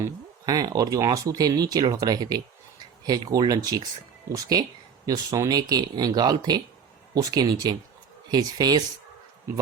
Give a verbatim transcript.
हैं, और जो आंसू थे नीचे लुढ़क रहे थे। हिज गोल्डन चीक्स, उसके जो सोने के गाल थे उसके नीचे। His face